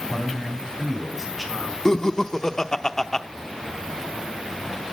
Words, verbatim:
Anyway, as a child.